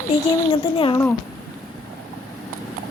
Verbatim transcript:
ഈ ഗെയിം ഇങ്ങനെ തന്നെയാണോ?